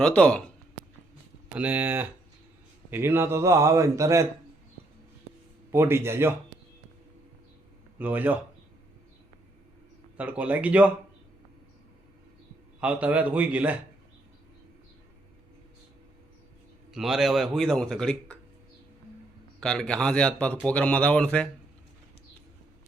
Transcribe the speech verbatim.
હતો અને રીના તો તો આવે ને તરત પોટી જાય જો લો જો તડકો લાગી જો આવતા વેત હુઈ ગઈ લે મારે હવે હુઈ દઉં છે ઘડીક કારણ કે હાજે આજ પાછું પ્રોગ્રામમાં આવવાનું છે